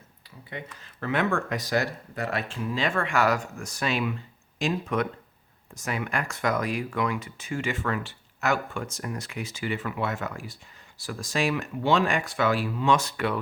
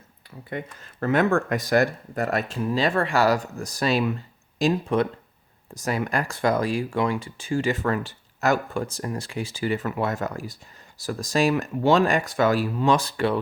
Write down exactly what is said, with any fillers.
Okay, remember I said that I can never have the same input, the same x value, going to two different outputs, in this case two different y values. So the same one x value must go